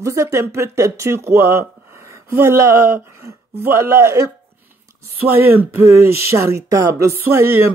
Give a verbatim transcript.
Vous êtes un peu têtu, quoi. Voilà, voilà. Soyez un peu charitable, soyez un